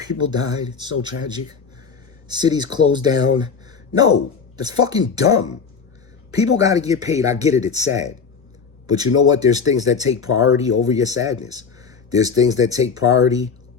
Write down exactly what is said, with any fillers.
People died. It's so tragic. Cities closed down. No, that's fucking dumb. People got to get paid. I get it. It's sad. But you know what? There's things that take priority over your sadness. There's things that take priority